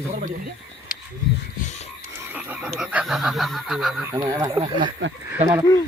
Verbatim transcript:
Emang, emang, emang, emang.